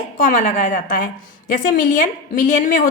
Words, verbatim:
Comma लगाया जाता है। जैसे मिलियन, मिलियन में